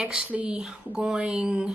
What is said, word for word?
actually going